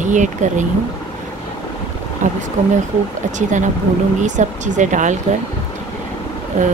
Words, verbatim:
ही add कर रही हूँ। अब इसको मैं खूब अच्छी तरह भूनूंगी सब चीज़ें डालकर।